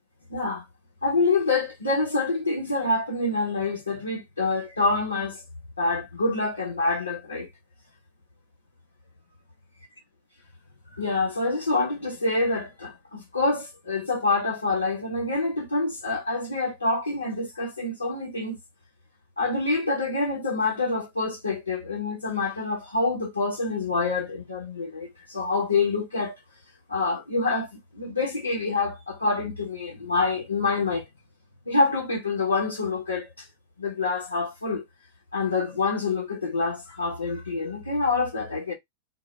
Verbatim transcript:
Yeah, I believe that there are certain things that happen in our lives that we uh, term as bad, good luck and bad luck, right? Yeah, so I just wanted to say that, uh, of course, it's a part of our life, and again, it depends. Uh, as we are talking and discussing so many things, I believe that again, it's a matter of perspective, and it's a matter of how the person is wired internally, right? So how they look at. Uh, you have basically we have, according to me, in my in my mind, we have two people: the ones who look at the glass half full, and the ones who look at the glass half empty. And again, all of that I get.